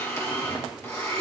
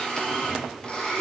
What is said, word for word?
(no speech)